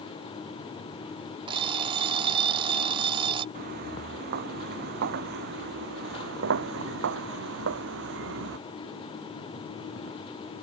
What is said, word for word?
(no speech)